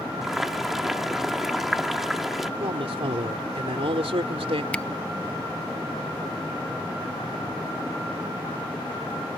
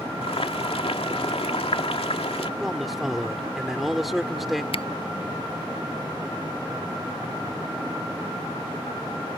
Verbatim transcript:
Almost follow it. And then all the circumstance.